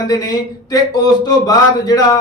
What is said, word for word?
ਨੇ ਤੇ ਉਸ ਤੋਂ ਬਾਅਦ ਜਿਹੜਾ